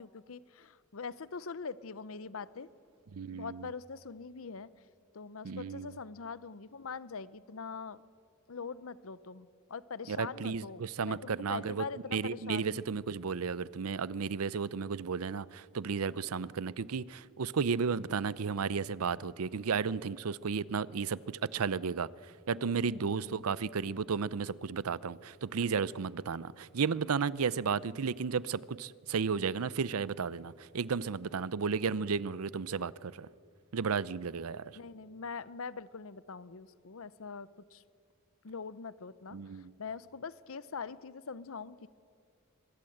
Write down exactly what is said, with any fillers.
हूँ, क्योंकि वैसे तो सुन लेती है वो मेरी बातें, बहुत बार हम्म। उसने सुनी भी है। तो मैं उसको अच्छे से हम्म। समझा दूंगी, वो मान जाएगी। इतना लोड मत लो तुम, और यार परेशान मत प्लीज़ हो। गुस्सा मैं मत तुमको करना, अगर पहली वो बार इतना मेरी मेरी परेशान वजह से हुई। तुम्हें कुछ बोले, अगर तुम्हें अगर मेरी वजह से वो तुम्हें कुछ बोले ना, तो प्लीज़ यार गुस्सा मत करना, क्योंकि उसको ये भी मत बताना कि हमारी ऐसे बात होती है, क्योंकि आई डोंट थिंक सो उसको ये इतना ये सब कुछ अच्छा लगेगा। यार तुम मेरी दोस्त हो, काफ़ी करीब हो, तो मैं तुम्हें सब कुछ बताता हूँ, तो प्लीज़ यार उसको मत बताना, ये मत बताना कि ऐसे बात हुई थी, लेकिन जब सब कुछ सही हो जाएगा ना फिर शायद बता देना। एकदम से मत बताना, तो बोले कि यार मुझे इग्नोर करके तुमसे बात कर रहा है, मुझे बड़ा अजीब लगेगा यार। नहीं नहीं, मैं मैं बिल्कुल नहीं बताऊंगी उसको ऐसा कुछ। लोड मत लो इतना। हम्म। मैं उसको बस ये सारी चीज़ें समझाऊंगी।